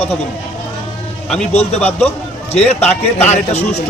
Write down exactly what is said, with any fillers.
কথা বলুন, আমি বলতে বাধ্য যে তাকে তার এটা সুষ্ঠু